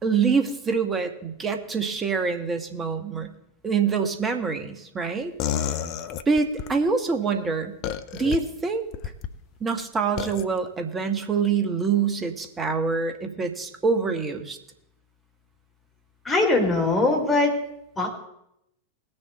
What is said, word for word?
live through it, get to share in this moment, in those memories, right? But I also wonder, do you think nostalgia will eventually lose its power if it's overused? I don't know, but pop